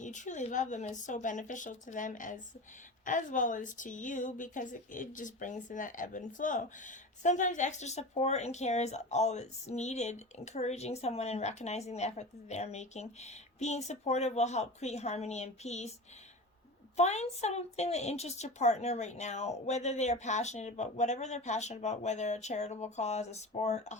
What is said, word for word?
you truly love them is so beneficial to them as as well as to you, because it, it just brings in that ebb and flow. Sometimes extra support and care is all that's needed. Encouraging someone and recognizing the effort that they're making. Being supportive will help create harmony and peace. Find something that interests your partner right now, whether they are passionate about whatever they're passionate about, whether a charitable cause, a sport, a